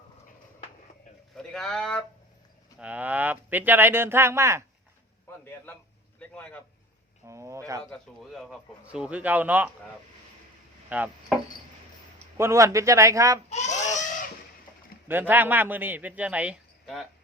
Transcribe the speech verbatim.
สวัสดีครับอ่าเป็นจะไรเดินทางมาพ่อนเดียดลำเล็กน้อยครับโอ้ครับก็สู่คือเราครับผมสู่คือเก่าเนาะครับครับคนอ้วนเป็นจะไรครับเดินทางมามือนี่เป็นจะไหน